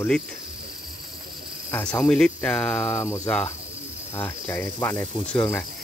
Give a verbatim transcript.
lít, à sáu mươi lít à, một giờ. À, chảy này các bạn này, phun sương này.